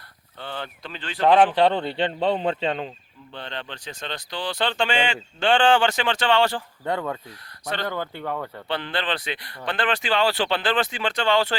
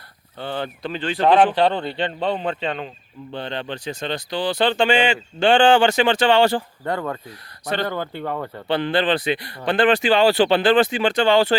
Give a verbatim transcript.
તમે જોઈ શકો છો સારું રિઝલ્ટ બહુ મરચાનું બરાબર છે સરસ તો સર તમે દર વર્ષે મરચા વાવો છો દર વર્ષે પંદર વર્ષથી વાવો છો પંદર વર્ષે પંદર વર્ષથી વાવો છો પંદર વર્ષથી મરચા વાવો છો